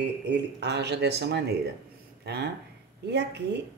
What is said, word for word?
ele haja dessa maneira, tá? E aqui